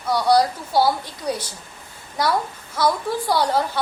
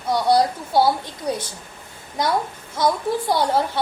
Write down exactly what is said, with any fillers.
uh, or to form equation. Now how to solve or how